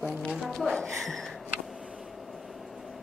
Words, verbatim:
Bueno.